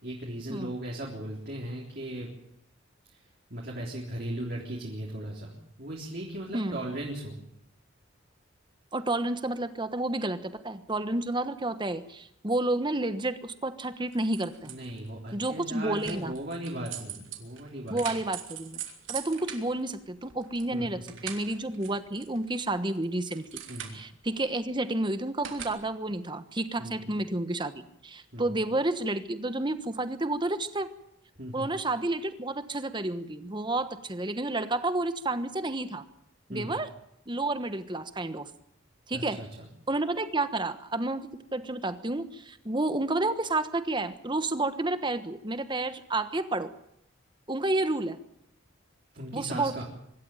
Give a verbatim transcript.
एक रीज़न हुँ। लोग ऐसा बोलते हैं कि मतलब ऐसे घरेलू लड़की चाहिए थोड़ा-सा, वो इसलिए कि मतलब हुँ। टॉलरेंस हो। और टॉलरेंस का मतलब क्या होता है? वो भी गलत है, पता है? टॉलरेंस का मतलब क्या होता है? वो लोग ना लेजिट उसको अच्छा ट्रीट नहीं करते हैं। नहीं, वो जो कुछ अत्याचार बोले नहीं, ना, वो वाली बात नहीं, वो वाली वो बात वाली नहीं। बात कर रही हूँ मैं। पता है तुम कुछ बोल नहीं सकते, तुम ओपिनियन हुँ, नहीं रख सकते। मेरी जो बुआ थी, उनकी शादी हुई रिसेंटली, हुँ, ठीक है? ऐसी सेटिंग में हुई थी, उनका कोई ज़्यादा वो नहीं था, ठीक-ठाक हुँ, सेटिंग में थी उनकी शादी। हुँ, तो देवर रिच लड़की, तो जो मेरी फूफा जी थे, वो तो रिच थे। हुँ, उन्होंने हुँ, शादी लेटर बहुत अच्छे से करी उनकी, बहुत अच्छे से। लेकिन जो लड़का था, वो रिच फैमिली से नहीं था। हुँ, दे वर lower middle class kind of, ठीक है? अच्छा, अच्छा। उन्होंने पता है क्या करा? अब मैं उनकी पिक्चर बताती हूँ। वो उनका पता है उनकी सास का क्या है? रोज़ सुबह उठ के मेरे पैर धो, मेरे पैर आके पढ़ो। उनका ये रूल है। उनकी वो सुबह सास उठ का?